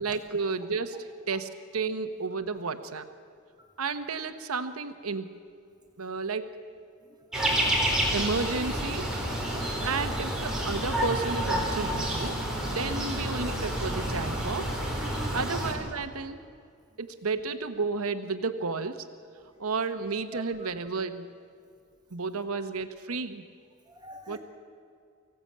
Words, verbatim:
like uh, just testing over the WhatsApp until it's something in uh, like emergency. And if the other person has to join, then we only prefer the chat box. Otherwise, I think it's better to go ahead with the calls or meet ahead whenever both of us get free. What